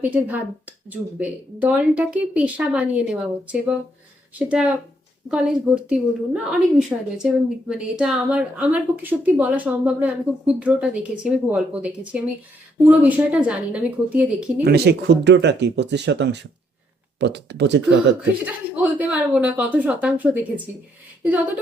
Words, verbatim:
পেটের ভাত জুটবে, দলটাকে পেশা বানিয়ে নেওয়া হচ্ছে এবং সেটা কলেজ ভর্তি বলুন না, অনেক বিষয় রয়েছে। এবং মানে এটা আমার আমার পক্ষে সত্যি বলা সম্ভব নয়। আমি খুব ক্ষুদ্রটা দেখেছি, আমি খুব অল্প দেখেছি, আমি পুরো বিষয়টা জানি না, আমি খতিয়ে দেখিনি। মানে সেই ক্ষুদ্রটা কি পঁচিশ শতাংশ? সেটা আমি বলতে পারবো না কত শতাংশ দেখেছি, যতটা